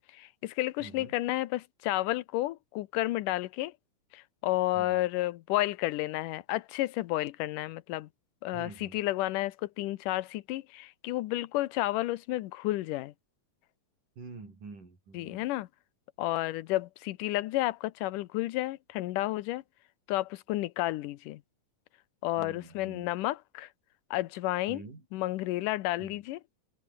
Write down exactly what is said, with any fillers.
इसके लिए कुछ नहीं हम्म। करना है, बस चावल को कुकर में डाल के हम्म। और बॉईल कर लेना है, अच्छे से बॉईल करना है, मतलब अ, हम्म। सीटी लगवाना है इसको, तीन चार सीटी, कि वो बिल्कुल चावल उसमें घुल जाए। हम्म। हम्म। जी, है हम्म। ना। और जब सीटी लग जाए, आपका चावल घुल जाए, ठंडा हो जाए, तो आप उसको निकाल लीजिए। और उसमें हम्म। नमक, अजवाइन, हम्म। मंगरेला डाल हम्म। लीजिए।